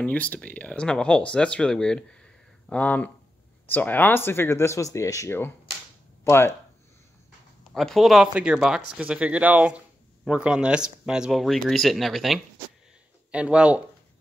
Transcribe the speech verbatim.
used to be. It doesn't have a hole, so that's really weird. Um, so I honestly figured this was the issue, but I pulled off the gearbox because I figured I'll work on this. Might as well re-grease it and everything. And, well,